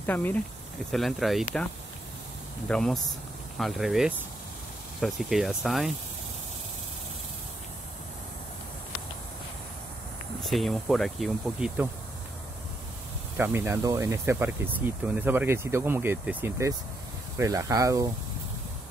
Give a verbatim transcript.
Miren, esta es la entradita. Entramos al revés, así que ya saben. Seguimos por aquí un poquito caminando en este parquecito. En este parquecito como que te sientes relajado,